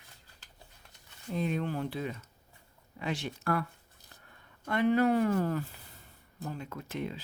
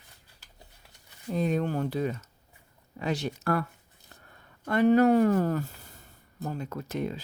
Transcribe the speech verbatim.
Et il est où mon deux là? Ah, j'ai un. Ah non. Bon, mais écoutez,